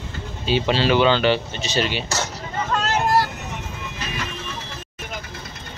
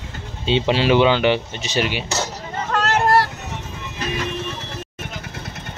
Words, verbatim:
ఈ పన్నెండు రూపాయలు అంట వచ్చేసరికి.